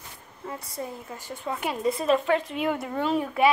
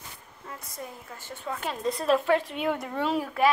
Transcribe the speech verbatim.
Let's say you guys just walk in. This is the first view of the room you get.